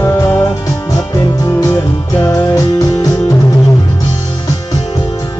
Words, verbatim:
มาเป็นเพื่อนใจ